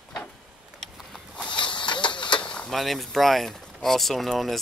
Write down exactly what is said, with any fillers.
My name is Brian, also known as